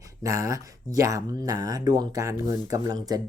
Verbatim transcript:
นะย้ำนะดวงการเงินกำลังจะ